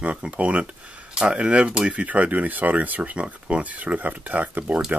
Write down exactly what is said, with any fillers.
mount component. Uh, and inevitably, if you try to do any soldering on surface mount components, you sort of have to tack the board down